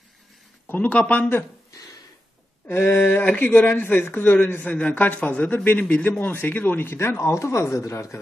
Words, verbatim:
Konu kapandı. Ee, erkek öğrenci sayısı kız öğrenci sayısından kaç fazladır? Benim bildiğim on sekiz on ikiden altı fazladır arkadaşlar.